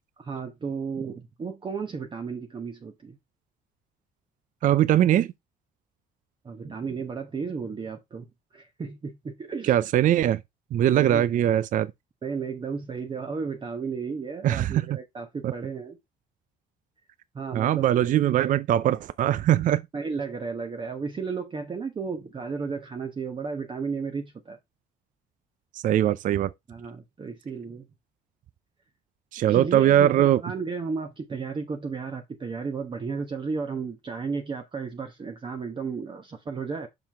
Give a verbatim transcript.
हाँ, तो वो कौन से विटामिन की कमी से होती है? Vitamin A. और विटामिन ए बड़ा तेज बोल दिया आप तो। क्या सही नहीं है? मुझे लग रहा नहीं है कि है शायद। नहीं नहीं, एकदम सही जवाब है, विटामिन ए ही है। आप लग रहा है काफी पढ़े हैं। हाँ हाँ, मतलब, बायोलॉजी में भाई मैं टॉपर था। नहीं लग रहा है, लग रहा है। अब इसीलिए लोग कहते हैं ना कि वो गाजर वाजर खाना चाहिए, वो बड़ा विटामिन ए में रिच होता है। सही बात, सही बात। हाँ, तो इसीलिए। चलो तब चलिए, यार। मतलब मान गए हम आपकी तैयारी को। तो यार आपकी तैयारी बहुत बढ़िया से चल रही है, और हम चाहेंगे कि आपका इस बार एग्जाम एकदम अ, सफल हो जाए।